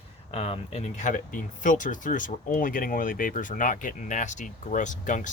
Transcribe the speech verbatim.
um, and have it being filtered through, so we're only getting oily vapors. We're not getting nasty, gross gunk